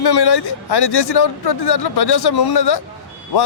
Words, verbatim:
మేమైనా ఆయన చేసినటువంటి దాంట్లో ప్రజాస్వామ్యం ఉన్నదా?